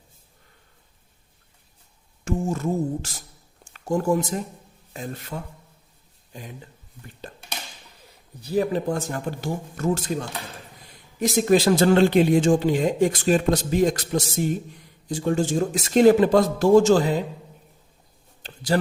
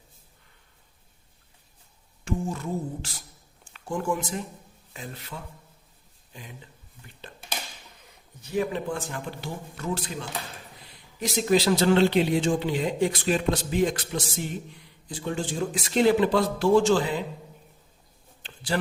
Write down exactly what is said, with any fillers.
Two roots कौन कौन से, अल्फा एंड बीटा। ये अपने पास यहाँ पर दो रूट्स की बात करते हैं। इस इक्वेशन जनरल के लिए जो अपनी है x square plus B x plus C is equal to zero, इसके लिए अपने पास दो जो है